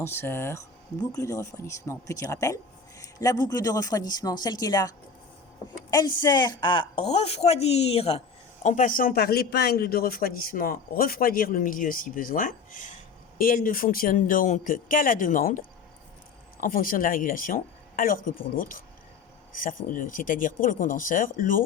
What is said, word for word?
ascenseur, boucle de refroidissement. Petit rappel, la boucle de refroidissement, celle qui est là, elle sert à refroidir en passant par l'épingle de refroidissement, refroidir le milieu si besoin. Et elle ne fonctionne donc qu'à la demande, en fonction de la régulation, alors que pour l'autre, c'est-à-dire pour le condenseur, l'eau